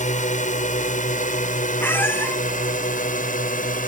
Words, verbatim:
(no speech)